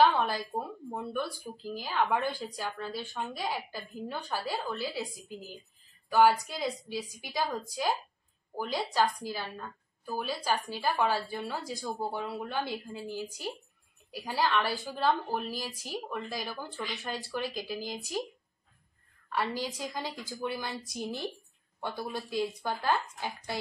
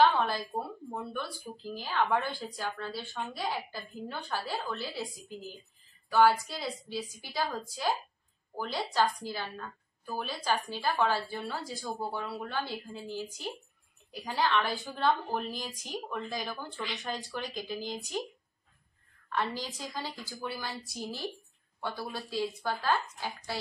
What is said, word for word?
আসসালামু আলাইকুম, মন্ডলস কুকিং এ আবারও এসেছি আপনাদের সঙ্গে একটা ভিন্ন স্বাদের ওলের রেসিপি নিয়ে। তো আজকে রেসিপিটা হচ্ছে ওলের চাশনি রান্না। তো ওলের চাশনিটা করার জন্য যেসব উপকরণগুলো আমি এখানে নিয়েছি, এখানে আড়াইশো গ্রাম ওল নিয়েছি। ওলটা এরকম ছোট সাইজ করে কেটে নিয়েছি। আর নিয়েছি এখানে কিছু পরিমাণ চিনি, কতগুলো তেজপাতা, একটা